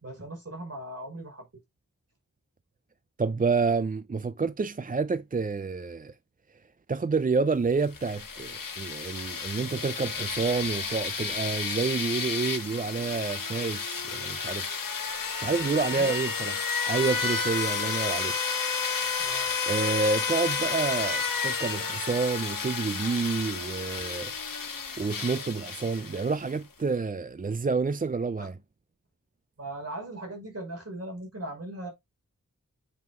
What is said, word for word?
بس انا الصراحه مع عمري ما حبيته. طب آم، ما فكرتش في حياتك ت... تاخد الرياضة اللي هي بتاعت ال- ال- ان انت تركب حصان وتبقى زي بيقولوا ايه، بيقولوا عليها فارس ولا مش عارف، مش عارف بيقولوا عليها ايه فروسيه. بصراحة. ايوه فروسية، الله ينور عليك. اه. أه تقعد بقى تركب الحصان وتجري بيه و... وتنط بالحصان، بيعملوا حاجات آه، لذيذة ونفسي اجربها يعني. ما انا عايز الحاجات دي كان اخر ان انا ممكن اعملها